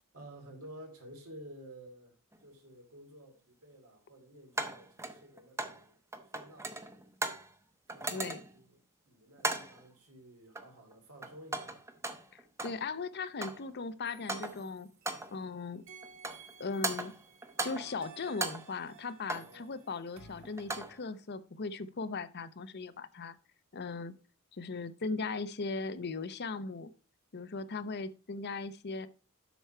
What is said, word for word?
呃，很多城市就是工作疲惫了或者厌倦了城市的那种喧闹，对，你那地方去好好的放松一下。对，安徽它很注重发展这种，嗯嗯，就是小镇文化，它把它会保留小镇的一些特色，不会去破坏它，同时也把它，嗯，就是增加一些旅游项目，比如说它会增加一些。